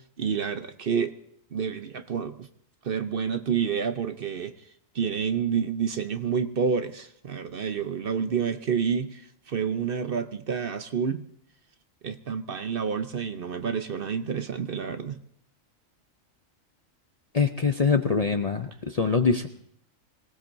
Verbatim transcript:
y la verdad es que debería po- ser buena tu idea porque tienen di- diseños muy pobres, la verdad. Yo la última vez que vi fue una ratita azul estampada en la bolsa y no me pareció nada interesante, la verdad. Es que ese es el problema. Son los diseños.